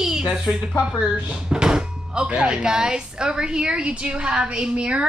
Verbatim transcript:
That's for the puppers. Okay, guys, nice. Over here you do have a mirror.